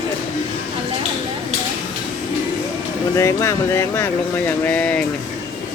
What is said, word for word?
มันแรงมากมันแรงมากลงมาอย่างแรง